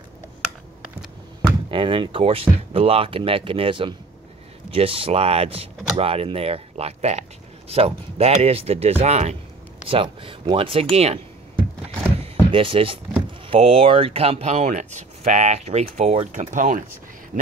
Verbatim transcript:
And then, of course, the locking mechanism just slides right in there like that. So, that is the design. So, once again, this is Ford components, factory Ford components.